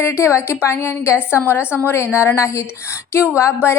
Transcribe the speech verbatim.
ठेवा की पाणी आणि गॅस समोरासमोर येणार नाहीत किंवा बऱ्या